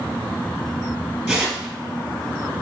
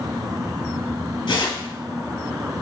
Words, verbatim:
(no speech)